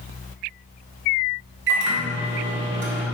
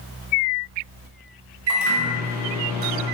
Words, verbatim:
(no speech)